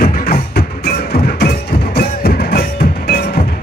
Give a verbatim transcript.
(no speech)